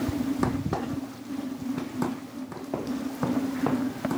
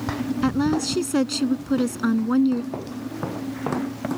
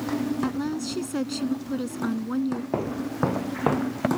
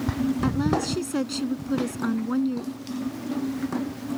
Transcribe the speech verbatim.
At last she said she would put us on one year...